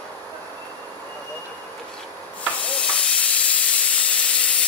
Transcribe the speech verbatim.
(no speech)